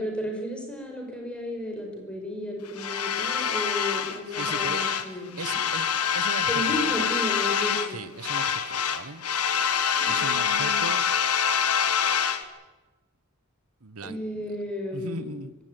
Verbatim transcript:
Pero te refieres a lo que había ahí de la tubería, el primer, eh, sí, sí, es, es, es un objeto. Sí, es un objeto, ¿vale? Es un objeto blanco. Eh...